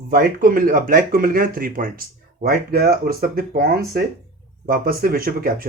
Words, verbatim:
white को मिल black को मिल गए थ्री पॉइंट्स, वाइट गया और उसने अपने पॉन से वापस से बिशप को कैप्चर